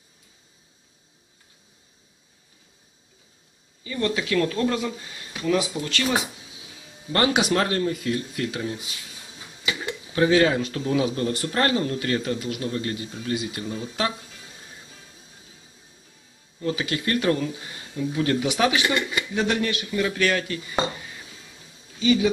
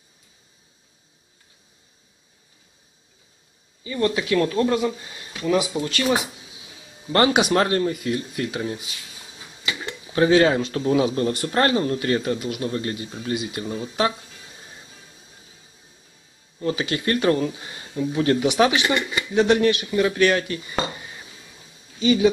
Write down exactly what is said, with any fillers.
И вот таким вот образом у нас получилась банка с марлевыми фильтрами. Проверяем, чтобы у нас было все правильно. Внутри это должно выглядеть приблизительно вот так. Вот таких фильтров будет достаточно для дальнейших мероприятий. И для